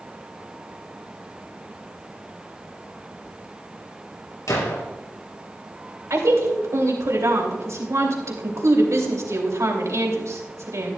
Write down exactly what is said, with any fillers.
I think he only put it on because he wanted to conclude a business deal with Harmon Andrews, said Andrews.